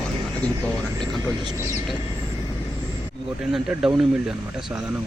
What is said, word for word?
అదిగిపోవాలంటే control చేసుకోవాలంటే. ఇంకోటి ఏంటంటే డౌన్ మిల్డ్ అనమాట. సాధారణంగా